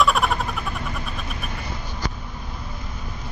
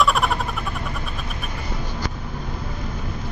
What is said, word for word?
(no speech)